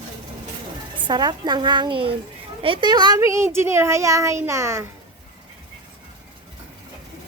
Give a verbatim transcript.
Sarap ng hangin. Ito yung aming engineer, hayahay na.